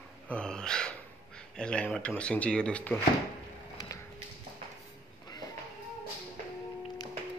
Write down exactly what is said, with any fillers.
और align water machine चाहिए दोस्तों।